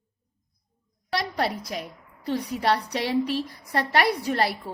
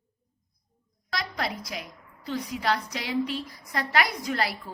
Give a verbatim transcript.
परिचय। तुलसीदास जयंती सत्ताईस जुलाई को